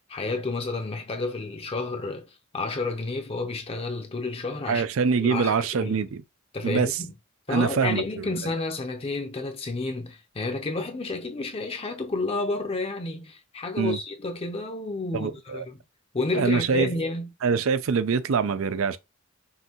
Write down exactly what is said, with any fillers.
حياته مثلا محتاجة في الشهر عشرة جنيه، فهو بيشتغل طول الشهر عشان علشان يجيب يجيب العشرة العشرة جنيه جنيه دي. انت بس فاهم؟ انا فيعني فاهمك في ممكن الآخر. سنة سنتين ثلاث سنين، يعني لكن الواحد مش أكيد مش هيعيش حياته كلها بره، يعني حاجة مم. بسيطة كده و... طب ونرجع انا تاني شايف يعني. انا شايف اللي بيطلع ما بيرجعش.